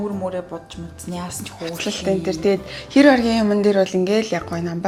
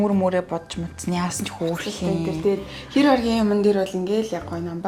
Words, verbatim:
мөр мөрөө бодж мэдсэн яасан ч хөөрхөн. Тэгээд хэр оргийн юмн дээр бол ингээл яг гоё нам